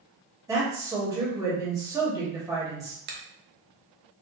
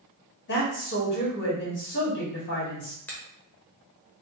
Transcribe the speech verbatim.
That soldier who had been so dignified and